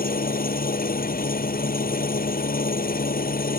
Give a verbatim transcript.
(no speech)